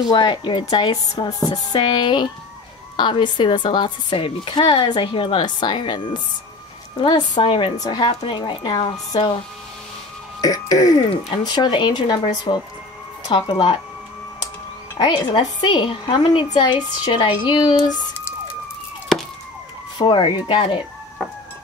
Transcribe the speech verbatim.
what your dice wants to say. Obviously there's a lot to say because I hear a lot of sirens. A lot of sirens are happening right now, so I'm sure the angel numbers will talk a lot. Alright, so let's see. How many dice should I use? Four, you got it.